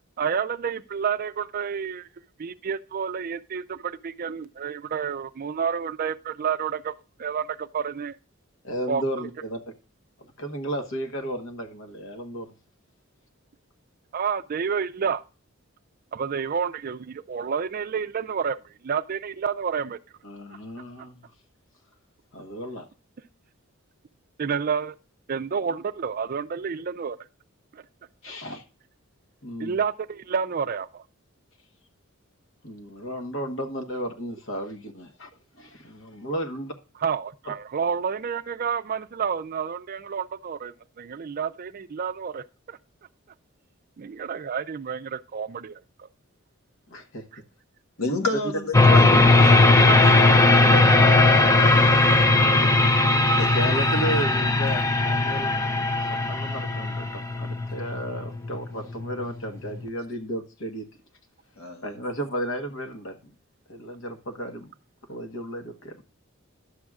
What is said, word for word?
അയാളല്ലേ ഈ പിള്ളേരെ കൊണ്ട് ബി ബി എസ് പോലെ എത്തിസം പഠിപ്പിക്കാൻ ഇവിടെ മൂന്നാറ് കൊണ്ടുപോയി പിള്ളേരോടൊക്കെ ഏതാണ്ടൊക്കെ പറഞ്ഞ് നിങ്ങൾ അസൂയക്കാർ പറഞ്ഞിട്ടുണ്ടാക്കുന്നല്ലേ അയാളെന്തോ ആ ദൈവം ഇല്ല. അപ്പൊ ദൈവം ഉള്ളതിനല്ലേ ഇല്ലെന്ന് പറയാൻ പറ്റും, ഇല്ലാത്തതിനെ ഇല്ലാന്ന് പറയാൻ പറ്റും. പിന്നല്ലാതെ എന്തോ ഉണ്ടല്ലോ, അതുകൊണ്ടല്ലേ ഇല്ലെന്ന് പറയാം. ഇല്ലാത്തത് ഇല്ലാന്ന് പറയാമോ? ഉണ്ടെന്നല്ലേ പറഞ്ഞ് സ്ഥാപിക്കുന്നത്. ഉള്ളതിന് ഞങ്ങൾക്ക് മനസ്സിലാവുന്നു, അതുകൊണ്ട് ഞങ്ങൾ ഉണ്ടെന്ന് പറയുന്നു. നിങ്ങൾ ഇല്ലാത്തതിന് ഇല്ലാന്ന് പറയും. നിങ്ങളുടെ കാര്യം ഭയങ്കര കോമഡിയാണ്. പത്തൊമ്പതിന് മറ്റാണ് രാജീവ് ഗാന്ധി ഇൻഡോർ സ്റ്റേഡിയത്തിൽ. കഴിഞ്ഞ പ്രാവശ്യം പതിനായിരം പേരുണ്ടായിരുന്നു. എല്ലാം ചെറുപ്പക്കാരും കോളേജ് പിള്ളേരും ഒക്കെയാണ്.